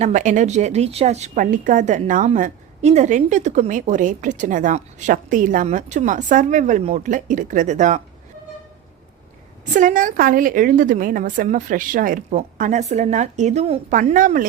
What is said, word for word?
நம்ம எனர்ஜியை ரீசார்ஜ் பண்ணிக்காத நாம் இந்த ரெண்டுத்துக்குமே ஒரே பிரச்சனை தான். சக்தி இல்லாமல் சும்மா சர்வைவல் மோடில் இருக்கிறது தான். சில நாள் காலையில் எழுந்ததுமே நம்ம செம்ம ஃப்ரெஷ்ஷாக இருப்போம். ஆனால் சில நாள் எதுவும் பண்ணாமலே